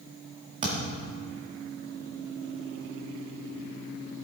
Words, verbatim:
(no speech)